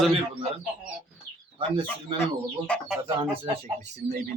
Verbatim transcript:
Annesi Silme'nin oğlu bu. Zaten annesine çekmiş. Silme'yi